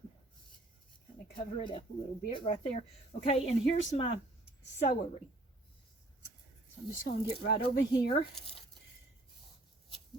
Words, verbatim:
Kind of cover it up a little bit right there. Okay, and here's my celery. So I'm just going to get right over here.